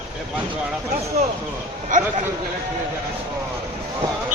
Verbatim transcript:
પાંચસો આડા પાંચસો